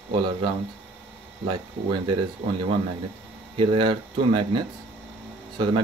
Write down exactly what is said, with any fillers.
all around, like when there is only one magnet. Here there are two magnets, so the magnet